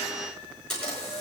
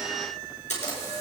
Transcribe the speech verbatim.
(no speech)